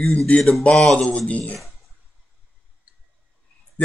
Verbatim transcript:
You did them balls over again.